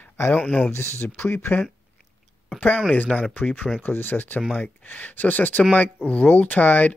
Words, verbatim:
I don't know if this is a preprint. Apparently it's not a preprint because it says to Mike. So it says to Mike, Roll Tide